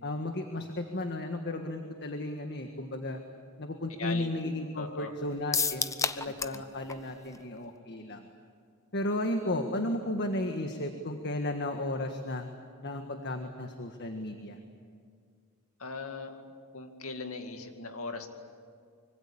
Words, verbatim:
Ah, magi masakit man 'no, ano, pero gano'n po talaga yung ano, eh, kumbaga napupunta yun na Kaya yung nagiging comfort oo. zone natin, so talagang akala natin, eh, okey lang. Pero ayun po, paano mo po ba naiisip kung kailan na oras na na ang paggamit ng social media? Ah, kung kailan naiisip na oras